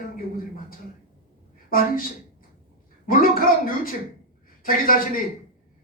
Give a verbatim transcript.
그런 경우들이 많잖아요. 많이 있어요. 물론 그런 뉘우침, 자기 자신이